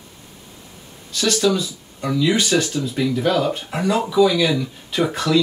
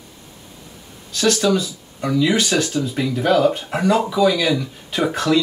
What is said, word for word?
Systems or new systems being developed are not going in to a clean